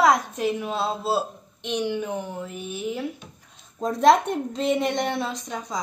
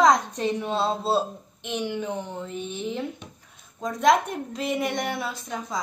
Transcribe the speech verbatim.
trovate di nuovo in noi, guardate bene la nostra faccia.